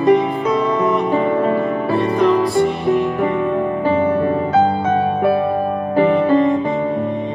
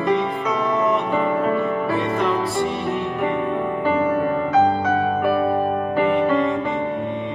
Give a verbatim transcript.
(no speech)